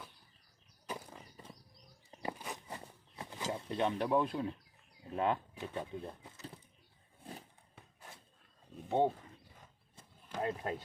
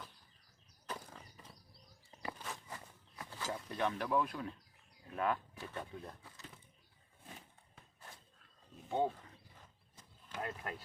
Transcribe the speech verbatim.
પછી આમ દબાવશું ને એટલે આ ખેંચાતું જાય, બહુ ટાઈટ થાય છે.